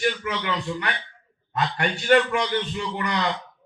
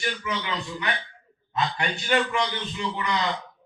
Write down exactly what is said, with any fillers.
Programmes ఉన్నాయి. ఆ cultural programmes లో కూడా